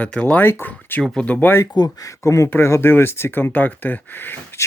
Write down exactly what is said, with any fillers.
Лайк чи вподобайку, кому пригодились ці контакти.